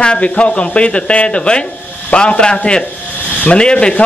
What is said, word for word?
ta bị khâu cầm pi từ tê từ vén bong tra thiệt mà nia bị